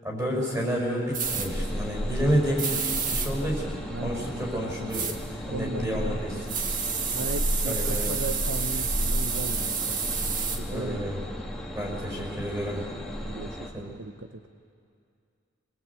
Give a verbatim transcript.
Abi böyle senaryo bitmiyor. Hani bilemediğim bir şey olduğu için konuştukça konuşuluyor. Netliği olmadığı için. Evet. Öyle. Ben teşekkür ederim.